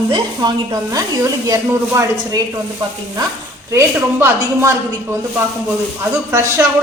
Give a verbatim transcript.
வந்து வாங்கிட்டு வந்தேன். இது வந்து இரநூறுபா ஆயிடுச்சு ரேட் வந்து பார்த்தீங்கன்னா. ரேட் ரொம்ப அதிகமாக இருக்குது இப்போ வந்து பார்க்கும்போது. அதுவும் ஃப்ரெஷ்ஷாக கூட